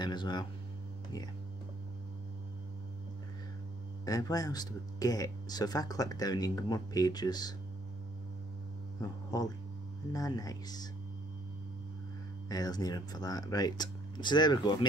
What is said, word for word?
them as well. Yeah. And what else do we get? So if I click down, you can get more pages. Oh, Holly. Isn't that nice? Yeah, there's no room for that. Right. So there we go.